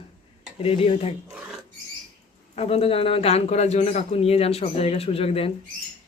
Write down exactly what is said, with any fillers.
Ready হয়ে থাকে। আপনারা তো জানেন আমার গান করার জন্য কাকু নিয়ে যান, সব জায়গায় সুযোগ দেন।